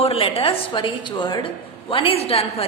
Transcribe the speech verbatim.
Four letters for each word. One is done for